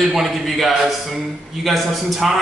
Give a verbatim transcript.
I did want to give you guys some, you guys have some time.